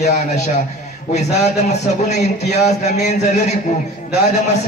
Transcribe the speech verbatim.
یا نشه وې زه د مذهبونو امتیاز له منځه لرې کړو دا د